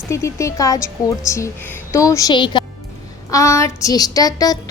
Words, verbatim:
পরিস্থিতিতে কাজ করছি, তো সেই আর চেষ্টাটা